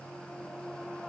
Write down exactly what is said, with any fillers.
(no speech)